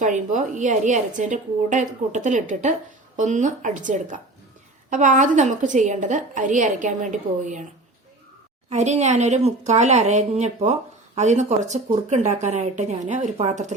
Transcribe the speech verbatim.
കഴിയുമ്പോൾ ഈ അരി അരച്ചതിൻ്റെ കൂടെ കൂട്ടത്തിലിട്ടിട്ട് ഒന്ന് അടിച്ചെടുക്കാം. അപ്പോൾ ആദ്യം നമുക്ക് ചെയ്യേണ്ടത് അരി അരയ്ക്കാൻ വേണ്ടി പോവുകയാണ്. അരി ഞാനൊരു മുക്കാൽ അരഞ്ഞപ്പോൾ അതിൽ നിന്ന് കുറച്ച് കുറുക്കുണ്ടാക്കാനായിട്ട് ഞാൻ ഒരു പാത്രത്തിൽ